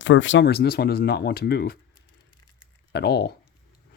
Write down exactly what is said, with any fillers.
for some reason, this one does not want to move at all.